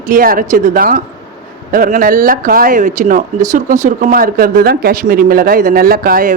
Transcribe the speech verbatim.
வீட்லேயே அரைச்சது தான். பாருங்க, நல்லா காய வச்சிடணும். இந்த சுருக்கம் சுருக்கமாக இருக்கிறது தான் காஷ்மீரி மிளகாய். இதை நல்லா காய